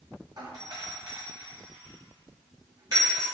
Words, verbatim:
(no speech)